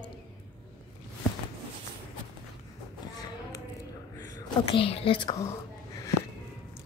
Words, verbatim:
Okay, let's go.